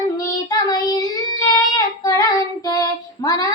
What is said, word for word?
తమ ఇల్లే ఎక్కడంటే మన